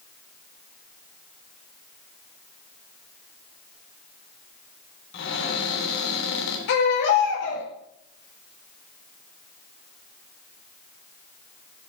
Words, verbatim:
(no speech)